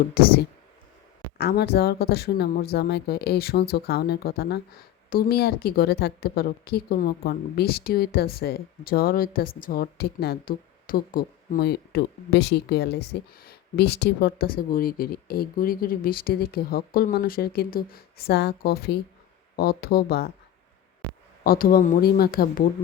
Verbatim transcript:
উঠতেছি। আমার যাওয়ার কথা শুনে মোর জামাই কয়, এই শুনছো খাওয়ানোর কথা না, তুমি আর কি ঘরে থাকতে পারো, কি করবো কোন, বৃষ্টি হইতাছে, ঝড় হইতাছে, ঝড় ঠিক না, দুঃখ থুকু মই একটু বেশি কইয়া লাইছি, বৃষ্টি পড়তেছে গুড়ি গুড়ি। এই গুড়ি গুড়ি বৃষ্টি দেখে সকল মানুষের কিন্তু চা কফি অথবা অথবা মুড়ি মাখা বুট